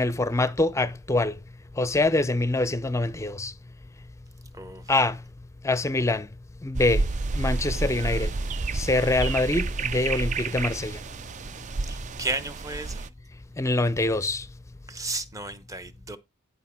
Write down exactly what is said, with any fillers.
el formato actual, o sea, desde mil novecientos noventa y dos. Oh. A. A C Milán. B. Manchester United. C. Real Madrid. D. Olympique de Marsella. ¿Qué año fue eso? En el noventa y dos. noventa y dos.